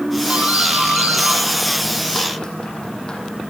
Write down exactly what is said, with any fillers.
(no speech)